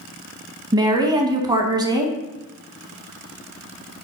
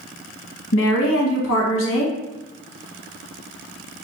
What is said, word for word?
Mary and you partners, eh?